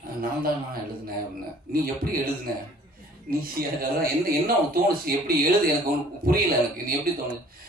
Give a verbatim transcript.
நான் தான் நான் எழுதுனேன் அப்படின்னா, நீ எப்படி எழுதுன, நீ அதான் என்ன என்ன உனக்கு தோணுச்சு, எப்படி எழுது, எனக்கு புரியல, எனக்கு நீ எப்படி தோணுச்சு.